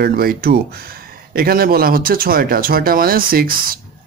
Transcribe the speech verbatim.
Divided by two. এখানে বলা হচ্ছে ছয়টা, ছয়টা মানে সিক্স